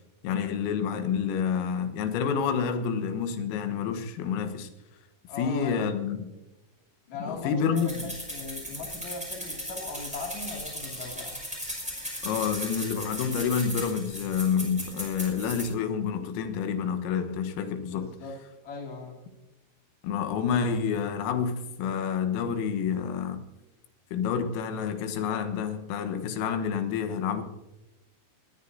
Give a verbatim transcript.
يعني ال... ال... ال... يعني تقريبا هو اللي هياخده الموسم ده، يعني ملوش منافس. في اه يعني يعني هو في الماتش الجاي بيراميدز. محتاج، الماتش الجاي محتاج يكسبه او يتعادلوا هياخد الدوري. اه اه لان اللي بعدهم تقريبا بيراميدز، آه، آه، الاهلي سابقهم بنقطتين تقريبا او ثلاثه، مش فاكر بالظبط. بالظبط ايوه. هما يلعبوا في آه، دوري آه، في الدوري بتاع كأس العالم ده، بتاع كأس العالم للأندية هيلعبوا.